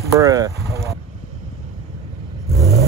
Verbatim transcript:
Bruh.